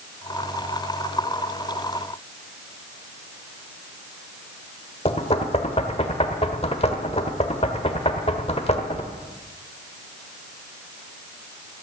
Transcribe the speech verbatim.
(no speech)